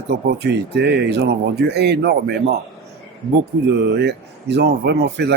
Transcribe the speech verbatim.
cette opportunité. Ils en ont vendu énormément. Beaucoup de, ils ont vraiment fait de la